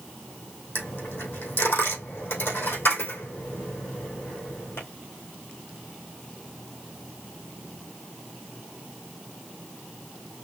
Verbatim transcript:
(no speech)